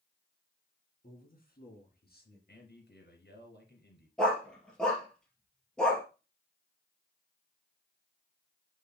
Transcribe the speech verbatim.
Over the floor he slid. Andy gave a yell like an Indie.